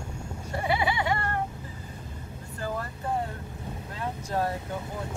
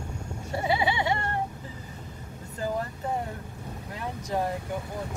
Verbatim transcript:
Você ontem, né, Joy, que eu